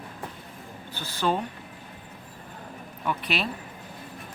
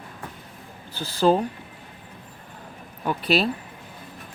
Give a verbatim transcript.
so, so okay.